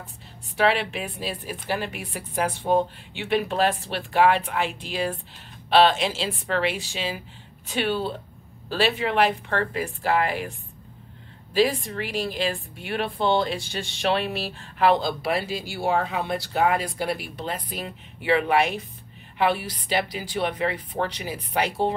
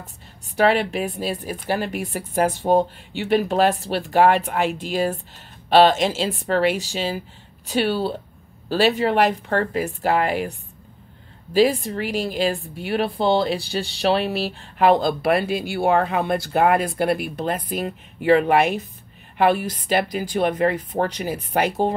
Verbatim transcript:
Start a business. It's going to be successful. You've been blessed with God's ideas uh, and inspiration to live your life purpose, guys. This reading is beautiful. It's just showing me how abundant you are, how much God is going to be blessing your life, how you stepped into a very fortunate cycle